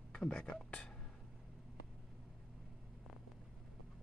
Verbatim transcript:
come back out.